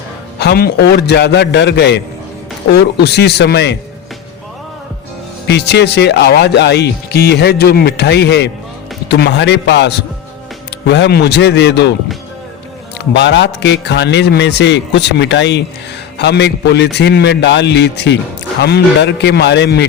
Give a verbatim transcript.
हम और ज़्यादा डर गए और उसी समय पीछे से आवाज़ आई कि यह जो मिठाई है तुम्हारे पास वह मुझे दे दो। बारात के खाने में से कुछ मिठाई हम एक पॉलीथीन में डाल ली थी। हम डर के मारे